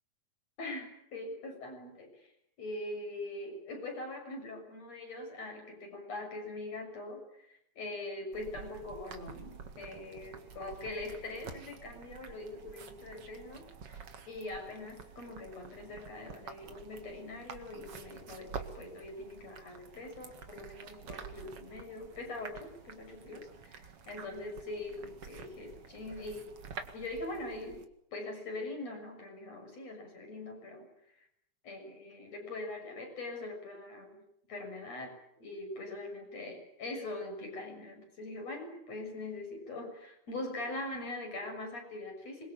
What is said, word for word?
Sí, justamente. Y eh, pues ahora, por ejemplo, uno de ellos, al que te contaba que es mi gato, eh, pues está un poco gordo, ¿no? Eh, como que el estrés, ese cambio lo hizo subir mucho de peso y apenas como que encontré cerca de donde vivo un veterinario y me dijo de que pues oye, tiene que bajar de peso, por lo menos cuatro kilos y medio, pesa ocho, pesa ocho kilos. Entonces sí, sí dije, ching, y, y yo dije, bueno, y, pues así se ve lindo, ¿no? Pero me dijo, sí, o sea, se ve lindo, pero eh, le puede dar diabetes o le puede dar enfermedad y pues obviamente eso implica dinero. Entonces dije, bueno, pues necesito buscar la manera de que haga más actividad física.